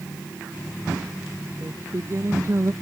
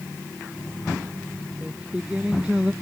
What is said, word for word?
It's beginning to look